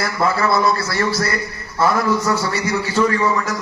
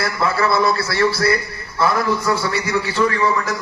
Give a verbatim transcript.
भाखरा वालों के सहयोग से आनंद उत्सव समिति व किशोर युवा मंडल